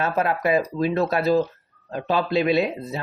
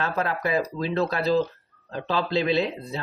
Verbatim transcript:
यहाँ पर आपका विंडो का जो टॉप लेवल है,